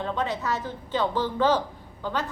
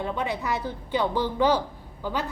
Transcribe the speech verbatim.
เราบ่ได้ทายทุกเจ้าเบิ่งเด้อว่ามัน